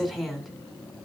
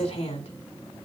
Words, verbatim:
at hand.